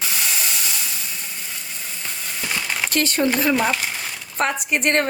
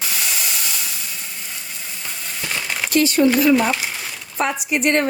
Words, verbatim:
কি সুন্দর মাপ, পাঁচ কেজির